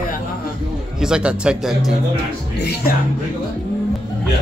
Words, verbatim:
Yeah, uh-uh. He's like that tech deck dude. Yeah.